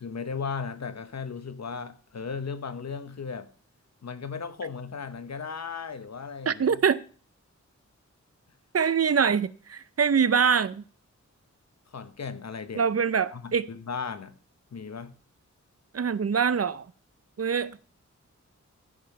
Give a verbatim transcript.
คือไม่ได้ว่านะแต่ก็แค่รู้สึกว่าเออเรื่องบางเรื่องคือแบบ มันก็ไม่ต้องข่มกันขนาดนั้นก็ได้หรือว่าอะไรอย่างเงี้ยให้มีหน่อยให้มีบ้างขอนแก่นอะไรเด็ดเราเป็นแบบอาหารอีกพื้นบ้านอ่ะมีปะอาหารพื้นบ้านเหรอเว้ย